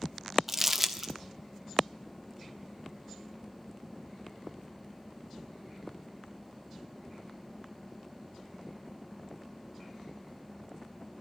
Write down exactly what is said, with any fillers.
(no speech)